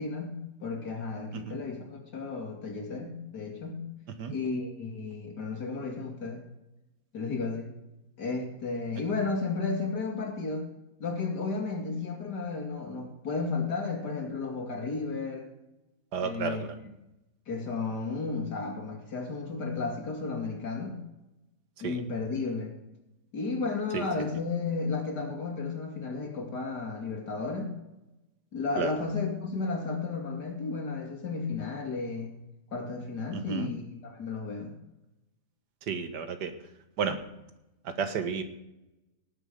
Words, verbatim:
¿no? Porque, ajá, aquí en Ujú, Televisa mucho T L C, de hecho. ujú. Y, y, bueno, no sé cómo lo dicen ustedes. Yo les digo así. Este, y bueno, siempre, siempre hay un partido. Lo que obviamente siempre me veo, y no, no pueden faltar, es por ejemplo los Boca River, Ah, claro, eh, claro. que son, o sea, por más que sea, son un superclásico sudamericano, Sí, imperdible. Y bueno, sí, a sí, sí. veces las que tampoco me pierdo son las finales de Copa Libertadores. La, la Claro. fase de grupos sí me la salto normalmente, y bueno, a veces semifinales, cuartos de final, Ujú. sí, también me los veo. Sí, la verdad que, bueno, acá se vi.